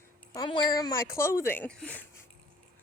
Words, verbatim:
I'm wearing my clothing.